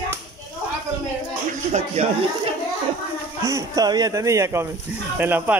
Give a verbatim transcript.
Todavía tenía come en la parte.